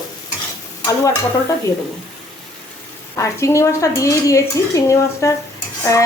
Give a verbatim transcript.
আলু আর পটলটা দিয়ে দেবো। আর চিংড়ি মাছটা দিয়েই দিয়েছি। চিংড়ি মাছটা